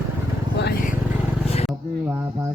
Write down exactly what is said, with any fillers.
ว่า